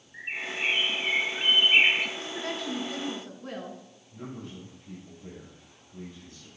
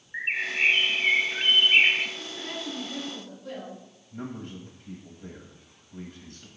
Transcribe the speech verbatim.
Numbers of the people there believed his